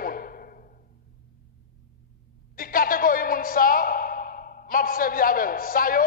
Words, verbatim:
Di catégorie moun sa, m'a servi avec ça yo,